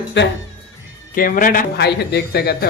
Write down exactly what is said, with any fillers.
camera भाई देख सकते हो